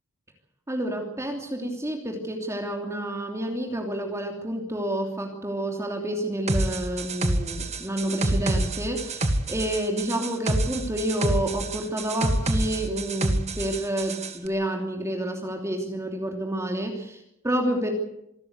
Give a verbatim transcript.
Allora, penso di sì perché c'era una mia amica con la quale appunto ho fatto sala pesi nel, mhmm, l'anno precedente e diciamo che appunto io ho portato avanti, mhmm, per due anni credo la sala pesi, se non ricordo male, proprio per